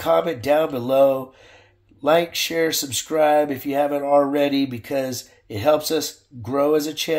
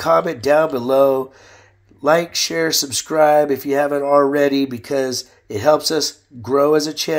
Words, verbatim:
comment down below. Like, share, subscribe if you haven't already, because it helps us grow as a channel.